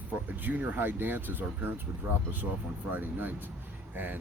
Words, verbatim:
junior high dances, our parents would drop us off on Friday nights, and